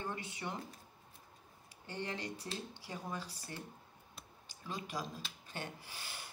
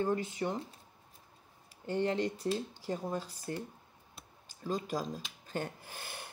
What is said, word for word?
l'évolution. Et il y a l'été qui est renversé. L'automne.